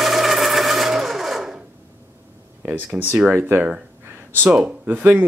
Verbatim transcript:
You guys can see right there. So the thing